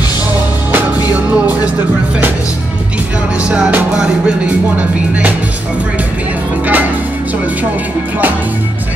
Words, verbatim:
Wanna be a little Instagram famous. Deep down inside, nobody really wanna be nameless. Afraid of being forgotten, so it's trolls to reply.